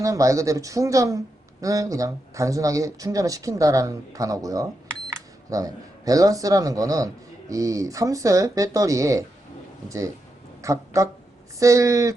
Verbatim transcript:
말 그대로 충전을 그냥 단순하게 충전을 시킨다라는 단어고요. 그 다음에 밸런스라는 거는 이 삼 셀 배터리에 이제 각각 셀